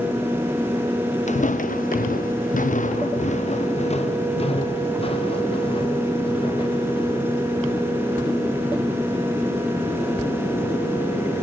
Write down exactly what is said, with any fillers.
(no speech)